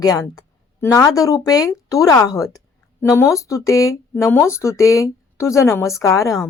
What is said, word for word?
ज्ञात नादरूपे तू राहत नमोस्तुते नमोस्तुते तुझ नमस्कारम.